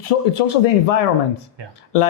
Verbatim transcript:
so it's also the environment. Yeah. Like